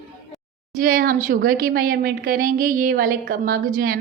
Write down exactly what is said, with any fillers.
जो है हम शुगर की मेजरमेंट करेंगे। ये वाले मग जो है